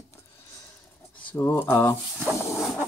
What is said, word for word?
So uh,